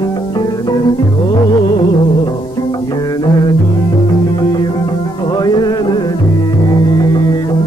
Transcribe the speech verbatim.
(no speech)